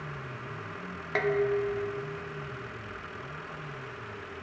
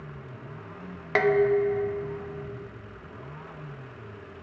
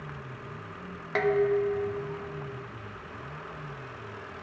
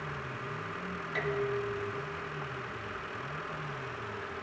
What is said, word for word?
(no speech)